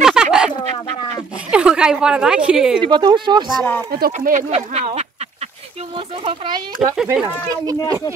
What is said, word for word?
Eu caí fora daqui. Ele botou um short. Eu tô com medo, não. E o moço foi pra aí. Vem lá.